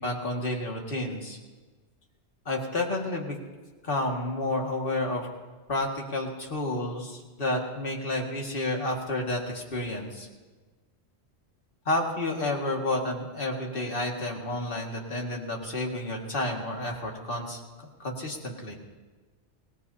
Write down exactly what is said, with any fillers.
back on daily routines. I've definitely become more aware of practical tools that make life easier after that experience. Have you ever bought an everyday item online that ended up saving your time or effort cons- consistently?